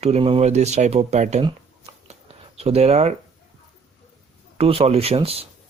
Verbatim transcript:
to remember this type of pattern. So there are two solutions.